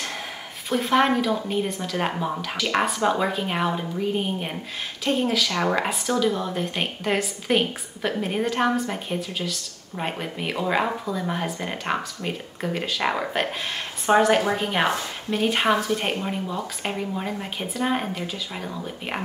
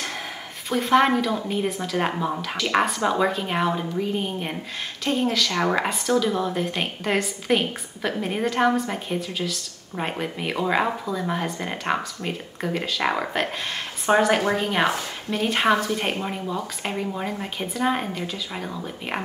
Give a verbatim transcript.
we find you don't need as much of that mom time. She asked about working out and reading and taking a shower. I still do all of those, th those things, but many of the times my kids are just right with me, or I'll pull in my husband at times for me to go get a shower. But as far as like working out, many times we take morning walks every morning, my kids and I, and they're just right along with me. I'm